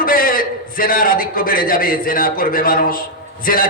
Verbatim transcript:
জেনার আধিক্য বেড়ে যাবে, জেনা করবে মানুষ, জেনা